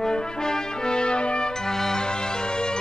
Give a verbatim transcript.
(no speech)